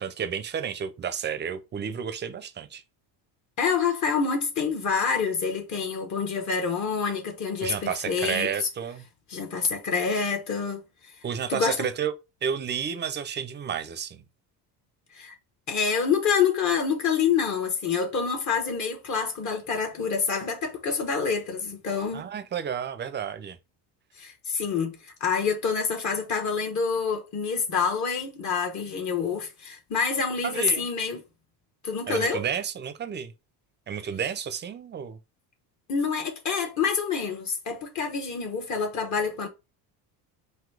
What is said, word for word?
Tanto que é bem diferente eu- da série. Eu- o livro eu gostei bastante. É, o Rafael Montes tem vários. Ele tem o Bom Dia Verônica, tem o O Dias Jantar Perfeitos, Secreto. Jantar Secreto. O Tu Jantar gosta? Secreto eu, eu li, mas eu achei demais, assim. É, eu nunca, nunca, nunca li, não, assim. Eu tô numa fase meio clássico da literatura, sabe? Até porque eu sou da letras, então, Ah, que legal, verdade. sim. Aí eu tô nessa fase, eu tava lendo Miss Dalloway, da Virginia Woolf, mas é um Nunca livro, assim, li. meio... Tu nunca É muito leu? denso? Nunca li. É muito denso, assim? Ou... Não é, é mais ou menos. É porque a Virginia Woolf, ela trabalha com a